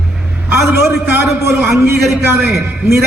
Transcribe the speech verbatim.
അതിലൊരു കാര്യം പോലും അംഗീകരിക്കാതെ നിര